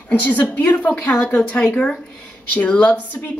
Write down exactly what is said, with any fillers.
And she's a beautiful calico tiger. She loves to be